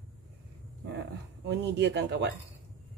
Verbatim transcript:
Oh, ni dia kan kawan.